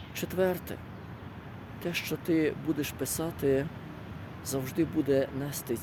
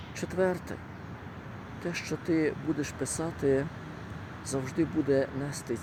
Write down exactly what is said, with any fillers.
Четверте, те, що ти будеш писати, завжди буде нести